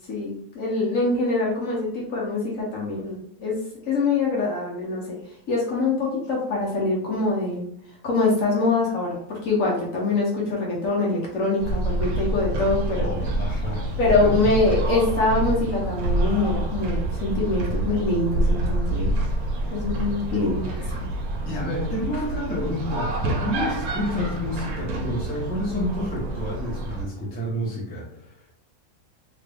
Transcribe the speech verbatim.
Sí, el- en general como ese tipo de música también es, es muy agradable, no sé, y es como un poquito para salir como de, como de estas modas ahora, porque igual yo también escucho reggaetón, electrónica, vuelvo y te digo de todo, pero, pero me, esta música también me genera como sentimientos muy lindos, entonces es muy linda, sí. Y a ver, tengo otra pregunta. ¿Cómo escuchas música? O sea, ¿cuáles son tus rituales para escuchar música?